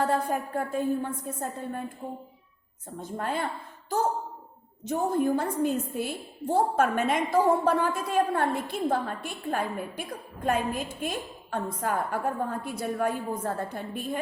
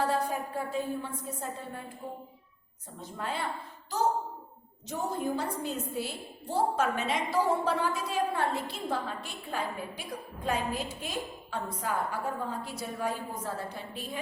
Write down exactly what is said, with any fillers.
ज़्यादा अफेक्ट करते हैं ह्यूमंस के सेटलमेंट को, समझ में आया। तो जो ह्यूमंस मीन्स थे वो परमानेंट तो होम बनाते थे अपना, लेकिन वहाँ के क्लाइमेटिक क्लाइमेट के अनुसार, अगर वहाँ की जलवायु बहुत ज़्यादा ठंडी है